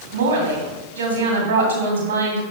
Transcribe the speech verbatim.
Morley, Josiana brought to one's mind